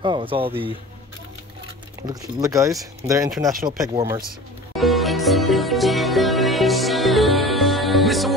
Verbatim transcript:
Oh, it's all the... Look, look guys, they're international peg warmers. It's a new generation.